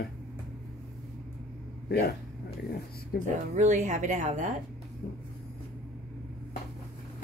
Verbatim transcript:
Yeah. yeah so I'm really happy to have that.